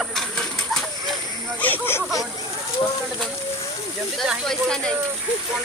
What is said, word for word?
जल्दी